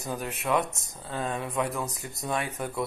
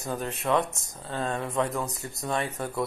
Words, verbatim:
Another shot. Um, if I don't sleep tonight, I'll go